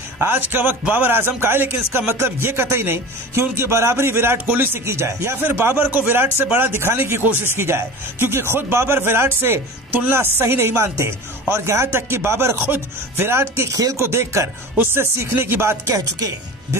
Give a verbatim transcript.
आज का वक्त बाबर आजम का है, लेकिन इसका मतलब ये कतई नहीं कि उनकी बराबरी विराट कोहली से की जाए या फिर बाबर को विराट से बड़ा दिखाने की कोशिश की जाए, क्योंकि खुद बाबर विराट से तुलना सही नहीं मानते और यहाँ तक कि बाबर खुद विराट के खेल को देखकर उससे सीखने की बात कह चुके हैं।